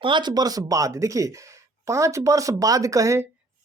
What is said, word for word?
पाँच वर्ष बाद, देखिए पाँच वर्ष बाद कहे